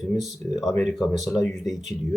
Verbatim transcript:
Amerika mesela yüzde iki diyor.